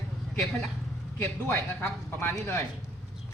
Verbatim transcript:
เก็บให้เก็บด้วยนะครับประมาณนี้เลย